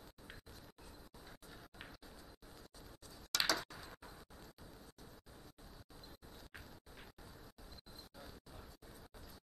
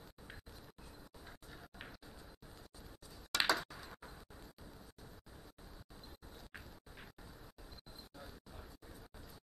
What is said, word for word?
(no speech)